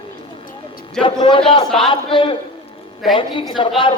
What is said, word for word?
जब दो हज़ार सात में बहन जी की सरकार